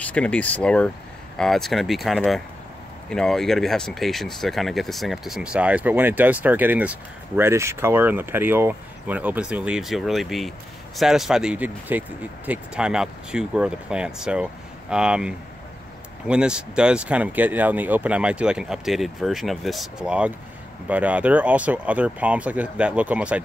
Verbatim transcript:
just going to be slower. Uh, it's going to be kind of a, you know, you got to have some patience to kind of get this thing up to some size. But when it does start getting this reddish color in the petiole, when it opens new leaves, you'll really be satisfied that you did take the, take the time out to grow the plant. So um, when this does kind of get out in the open, I might do like an updated version of this vlog. But uh, there are also other palms like this that look almost